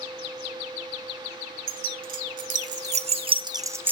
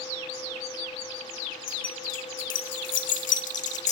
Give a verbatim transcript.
(no speech)